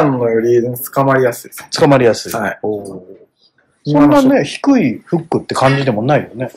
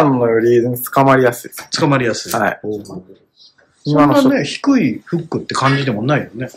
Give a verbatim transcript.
のより捕まりやすいです。捕まりやすい。はい。おそんなね、低いフックって感じでもないよね。